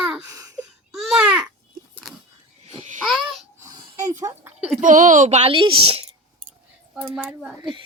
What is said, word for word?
ও বালিশ ওর মার বালিশ